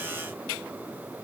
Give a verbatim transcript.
(no speech)